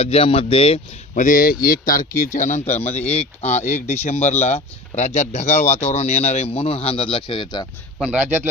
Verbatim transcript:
राज्यामध्ये मध्ये एक तारखेच्या नंतर म्हणजे एक एक डिसेंबरला राज्यात ढगाळ वातावरण येणार आहे म्हणून हा अंदाज लक्षात यायचा. पण राज्यातल्या